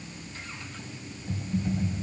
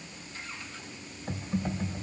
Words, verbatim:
(no speech)